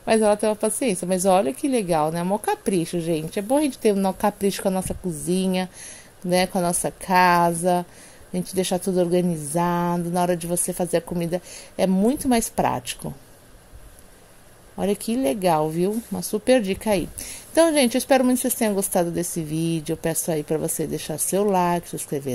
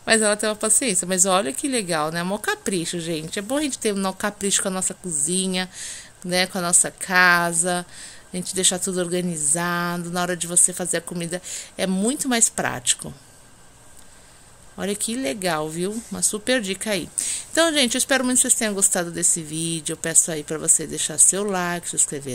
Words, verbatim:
Mas ela tem uma paciência. Mas olha que legal, né? Mó capricho, gente. É bom a gente ter um capricho com a nossa cozinha, né? Com a nossa casa. A gente deixar tudo organizado. Na hora de você fazer a comida, é muito mais prático. Olha que legal, viu? Uma super dica aí. Então, gente, eu espero muito que vocês tenham gostado desse vídeo. Eu peço aí pra você deixar seu like, se inscrever